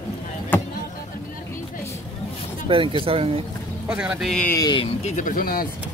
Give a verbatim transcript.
Esperen que salgan ahí. Pasen adelante quince personas.